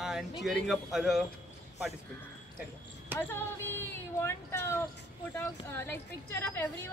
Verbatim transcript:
and cheering up other participants. Also, we want to put out uh, like picture of everyone.